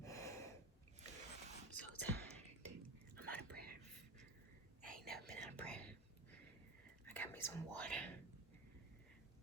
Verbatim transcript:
I'm so tired. I'm out of breath. I ain't never been out of breath. I got me some water.